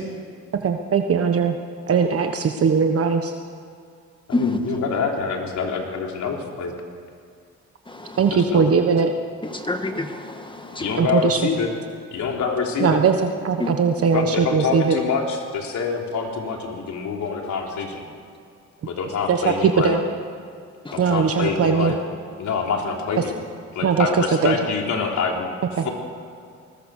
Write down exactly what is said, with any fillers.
Okay, thank you, Andre. I didn't ask you for your advice. I mean, you don't gotta ask that. I just, I, I just know. Like, thank you for giving it. It's very good. So you don't gotta receive it. You don't gotta receive no, it. No, that's I, I didn't say I should receive it. If I'm talking too much, just say I'm talking too much, and we can move on to the conversation. But don't try to play me. That's how people do. No, I'm trying to play me. No, I'm not trying to play you. Like, no, that's I respect you. No, no, I. Okay.